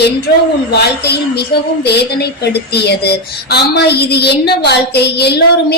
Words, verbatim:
என்றோ உன் வாழ்க்கையில் மிகவும் வேதனைப்படுத்தியது. அம்மா, இது என்ன வாழ்க்கை? எல்லோருமே